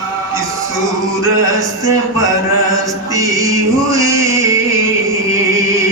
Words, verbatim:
सूरज परस्ती हुई